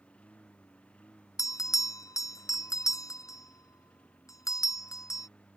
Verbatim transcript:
(no speech)